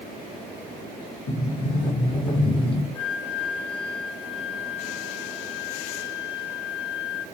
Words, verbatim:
(no speech)